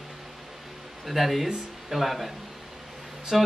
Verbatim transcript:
That is eleven. So